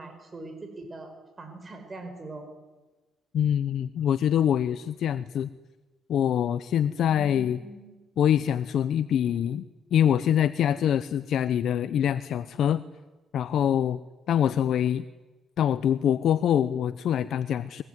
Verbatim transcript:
买属于自己的房产这样子咯。嗯，我觉得我也是这样子。我现在我也想存一笔，因为我现在驾着是家里的一辆小车，然后当我成为当我读博过后，我出来当讲师。